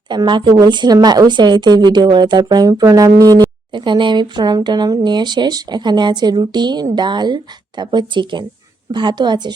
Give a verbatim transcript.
তাই মাকে বলছিলাম মা ওই সাইডেতে ভিডিও করে। তারপর আমি প্রণাম নিয়ে নিই। এখানে আমি প্রণাম টনাম নিয়ে শেষ। এখানে আছে রুটি, ডাল, তারপর চিকেন, ভাতও আছে।